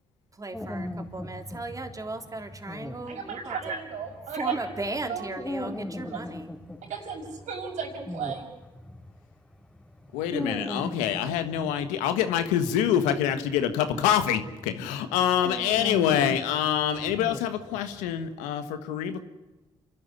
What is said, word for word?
play for a couple of minutes. Hell yeah, Joelle's got her triangle. I got my triangle. Oh, form a band here, Neil. Get your money. I got some spoons I can play. Wait a minute. Okay, I had no idea. I'll get my kazoo if I can actually get a cup of coffee. Okay. Um. Anyway. Um. Anybody else have a question uh, for Kareem?